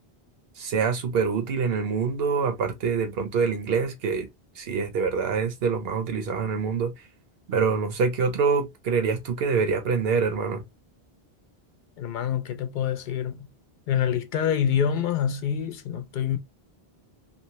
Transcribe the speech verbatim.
sea súper útil en el mundo, aparte de pronto del inglés, que sí es de verdad es de los más utilizados en el mundo, pero no sé qué otro creerías tú que debería aprender, hermano. Hermano, ¿qué te puedo decir? En la lista de idiomas, así, si no estoy